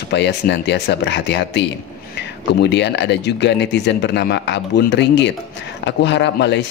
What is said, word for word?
supaya senantiasa berhati-hati. Kemudian ada juga netizen bernama Abun Ringgit. Aku harap Malaysia